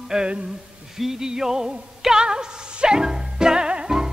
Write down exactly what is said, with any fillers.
Een videocassette.